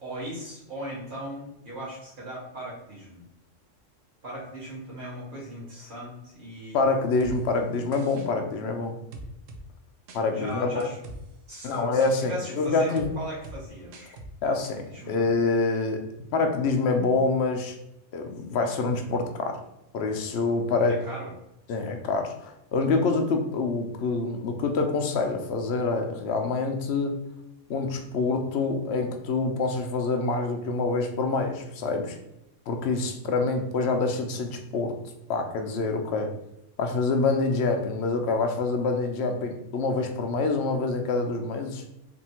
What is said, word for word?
Ou isso, ou então, eu acho que se calhar paraquedismo. Paraquedismo também é uma coisa interessante e... Paraquedismo, paraquedismo é bom, paraquedismo é bom. Paraquedismo já, é já, bom. Se, não, se é assim. Eu já tive... Qual é que fazias? É assim. Uh, paraquedismo é bom, mas vai ser um desporto caro. Por isso, para... É caro? Sim, é caro. A única coisa que, o, que, o que eu te aconselho a fazer é realmente um desporto em que tu possas fazer mais do que uma vez por mês, percebes? Porque isso para mim depois já deixa de ser desporto. Pá, quer dizer, ok, vais fazer bungee jumping, mas ok, vais fazer bungee jumping de uma vez por mês, uma vez em cada dois meses.